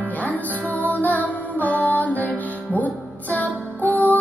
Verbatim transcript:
한 손 한 번을 못 잡고